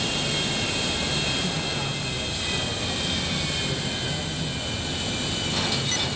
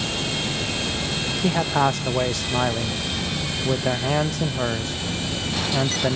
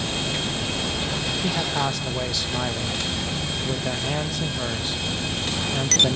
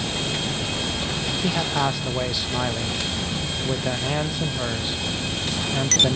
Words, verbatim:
He had passed away smiling, with their hands in hers, and the